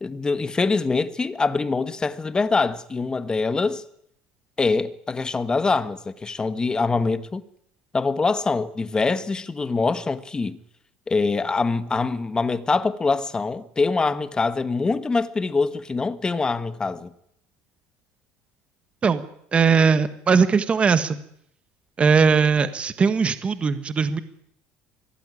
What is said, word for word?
de- infelizmente, abrir mão de certas liberdades. E uma delas é a questão das armas, a questão de armamento da população. Diversos estudos mostram que é, am- armamentar a população, ter uma arma em casa é muito mais perigoso do que não ter uma arma em casa. Então, é, mas a questão é essa. É, se tem um estudo de dois mil